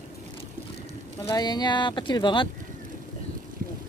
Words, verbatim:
Melayanya kecil banget.